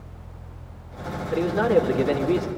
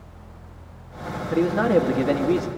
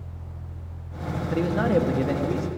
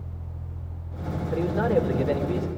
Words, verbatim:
But he was not able to give any reason.